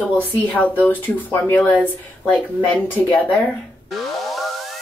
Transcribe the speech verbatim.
So we'll see how those two formulas like mend together.